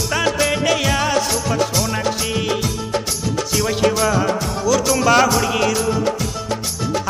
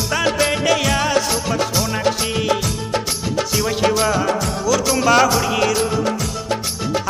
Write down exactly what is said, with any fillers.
ಸುಲ್ತಾನ್ಪೇಟೆಯ super Sonakshi Shiva Shiva ಊರ್ ತುಂಬಾ ಹುಡುಗಿರು